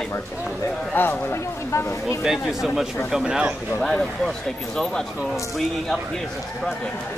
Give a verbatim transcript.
Ah, wala. Well, thank you so much for coming out. Of course, thank you so much for bringing up here such project.